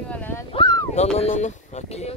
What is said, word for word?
No, no, no, no. Aquí.